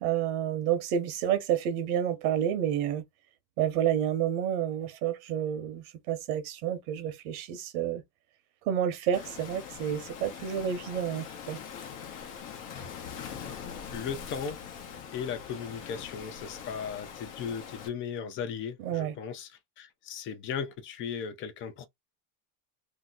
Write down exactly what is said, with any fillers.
Heu, donc c'est b c'est vrai que ça fait du bien d'en parler, mais heu, bah, voilà, il y a un moment, heu, il va falloir que je je passe à l'action, que je réfléchisse, heu, comment le faire. C'est vrai que c'est c'est pas toujours évident, en tout cas. Le temps et la communication, ça sera tes deux tes deux meilleurs alliés, je Ouais. pense. C'est bien que tu aies, heu, quelqu'un pro